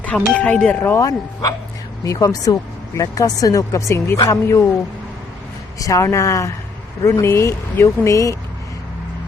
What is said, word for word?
ทำให้ใครเดือดร้อนมีความสุขและก็สนุกกับสิ่งที่ทำอยู่ชาวนารุ่นนี้ยุคนี้